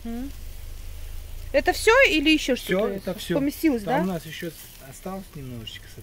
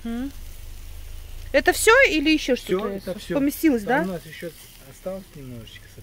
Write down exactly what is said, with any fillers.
Это все или еще что-то? Все, это все. Поместилось, да? У нас еще осталось немножечко.